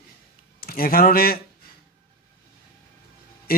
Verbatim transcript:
এগারোরে